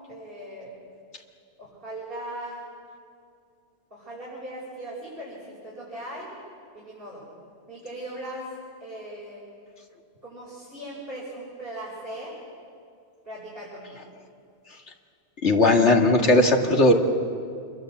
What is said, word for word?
Eh, ojalá, ojalá no hubiera sido así, pero insisto, es lo que hay y ni modo. Mi querido Blas, eh, como siempre es un placer platicar contigo. Igual, Nan, muchas gracias por todo.